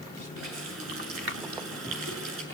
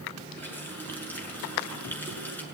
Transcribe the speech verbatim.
(no speech)